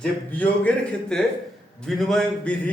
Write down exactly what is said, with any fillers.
যে বিয়োগের ক্ষেত্রে বিনিময় বিধি